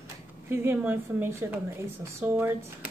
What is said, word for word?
Please get more information on the Ace of Swords.